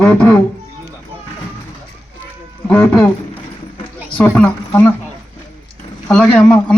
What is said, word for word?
గోపు గోపు స్వప్న అన్న అలాగే అమ్మ